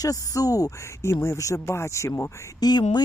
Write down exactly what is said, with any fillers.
часу. І ми вже бачимо, і ми